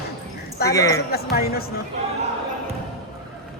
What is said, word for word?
Sige. Plus minus, no?